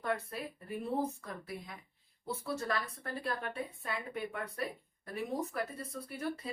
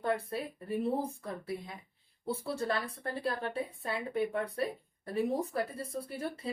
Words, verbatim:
Paper से remove करते हैं। उसको जलाने से पहले क्या करते हैं, सैंड पेपर से रिमूव करते हैं, जिससे उसकी जो